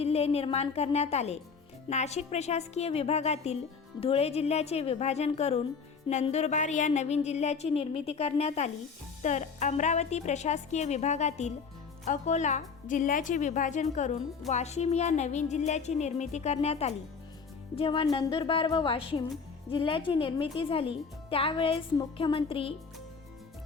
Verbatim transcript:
जिल्हे निर्माण करण्यात आले. नाशिक प्रशासकीय विभागातील धुळे जिल्ह्याचे विभाजन करून नंदुरबार या नवीन जिल्ह्याची निर्मिती करण्यात आली. तर अमरावती प्रशासकीय विभागातील अकोला जिल्ह्याचे विभाजन करून वाशिम या नवीन जिल्ह्याची निर्मिती करण्यात आली. जेव्हा नंदुरबार व वाशिम जिल्ह्याची निर्मिती झाली त्यावेळेस मुख्यमंत्री